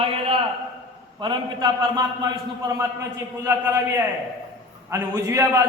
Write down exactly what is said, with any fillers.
परमपिता परमात्मा विष्णू परमात्म्याची पूजा करावी आहे आणि उजव्या